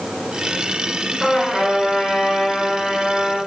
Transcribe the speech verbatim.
(no speech)